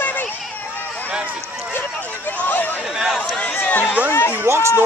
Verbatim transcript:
He runs. He walks north.